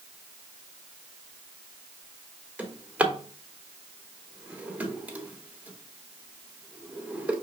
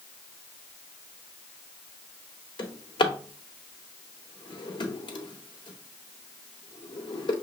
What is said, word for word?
(no speech)